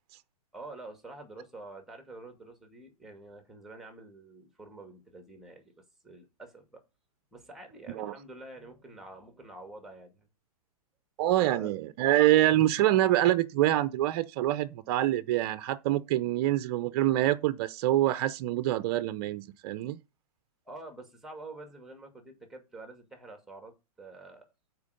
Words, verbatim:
اه لا الصراحة الدراسة، انت عارف يا دار الدراسة دي، يعني انا كان زماني عامل فورمة بنت لذينة يعني، بس للأسف بقى. بس عادي يعني، اه الحمد لله يعني، ممكن نع... ممكن نعوضها يعني. آه، يعني هي المشكلة إنها قلبت هواية عند الواحد، فالواحد متعلق بيها يعني، حتى ممكن ينزل من غير ما ياكل، بس هو حاسس إن موده هيتغير لما ينزل، فاهمني؟ اه بس صعب قوي بنزل من غير ما اكل دي، انت كده بتبقى لازم تحرق سعرات